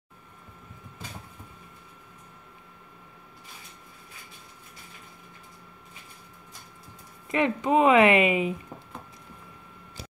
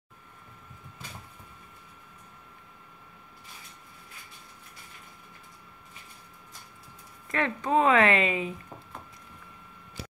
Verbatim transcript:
Good boy.